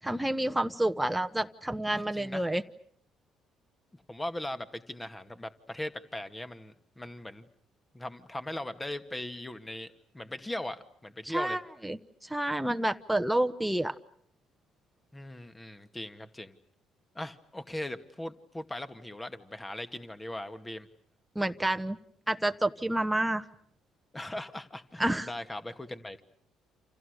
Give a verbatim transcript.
ทำให้มีความสุขอะหลังจากทำงานมาจริงนะเหนื่อยผมว่าเวลาแบบไปกินอาหารแบบประเทศแปลกๆเงี้ยมันมันเหมือนทำทำให้เราแบบได้ไปอยู่ในเหมือนไปเที่ยวอ่ะเหมือนไปๆใช่เที่ยวเลยใช่มันแบบเปิดโลกดีอะอืมอืมจริงครับจริงอ่ะโอเคเดี๋ยวพูดพูดไปแล้วผมหิวแล้วเดี๋ยวผมไปหาอะไรกินก่อนดีกว่าคุณบีม เหมือนกันอาจจะจบที่มาม่า ได้ ครับไปคุยกันใหม่